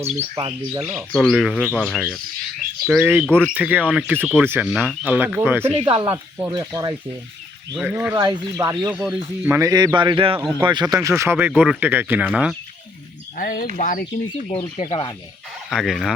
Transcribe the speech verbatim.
চল্লিশ পার দিয়ে গেল, চল্লিশ বছর পার হয়ে গেছে। তো এই গরুর থেকে অনেক কিছু করেছেন না? আল্লাহ আল্লাহ পরে করাইছে, জমিও রাইছি, বাড়িও করেছি। মানে এই বাড়িটা কয় শতাংশ সবে গরুর টাকায় কিনা না? এই বাড়ি কিনেছি গরুর টাকার আগে আগে না?